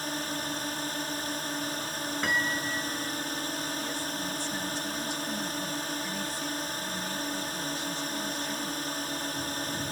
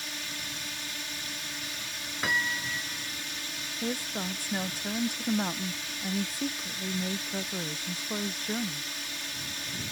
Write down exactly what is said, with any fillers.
His thoughts now turned to the mountain, and he secretly made preparations for his journey.